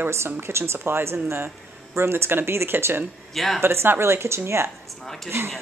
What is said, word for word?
There was some kitchen supplies in the room that's going to be the kitchen. Yeah. But it's not really a kitchen yet. It's not a kitchen yet.